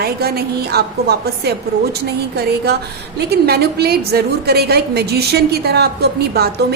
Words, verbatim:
आएगा नहीं, आपको वापस से अप्रोच नहीं करेगा, लेकिन मैनिपुलेट जरूर करेगा। एक मैजिशियन की तरह आपको अपनी बातों में